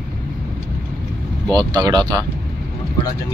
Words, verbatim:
बहुत तगड़ा था, बहुत बड़ा जंगल।